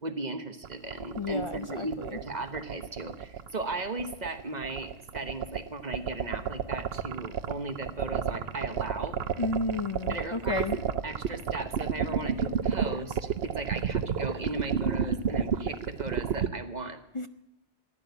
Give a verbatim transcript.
would be interested in yeah, and exactly. to advertise to. So I always set my settings, like when I get an app like that, to only the photos like I allow. Mm, but it requires okay. extra steps. So if I ever want to do a post, it's like I have to go into my photos and then pick the photos that I want